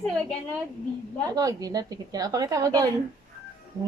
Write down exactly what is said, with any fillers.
Kasi wag ano, dilat. Wag dilat, tikit ka. Pakita mo doon.